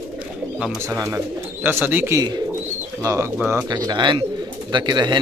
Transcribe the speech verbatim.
اللهم صل على النبي يا صديقي. الله اكبر. يا جدعان ده كده هاني